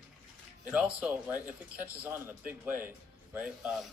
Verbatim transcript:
It also, right, if it catches on in a big way, right, um,